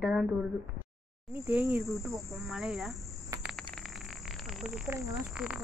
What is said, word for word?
தான் தோடுது. இனி தேங்கி இருக்கு விட்டு பார்ப்போம் மலையில். அங்கே சுற்றுறவங்கலாம் ஸ்கூல்